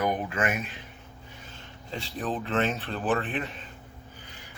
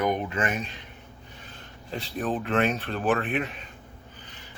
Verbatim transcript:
Old drain. That's the old drain for the water heater.